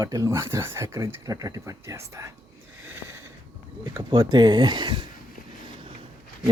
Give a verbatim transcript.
వాటిని మాత్రం సేకరించుకున్నటువంటి పని చేస్తా. ఇకపోతే